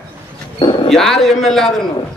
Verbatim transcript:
ಯಾರು M L A ಆದ್ರೂ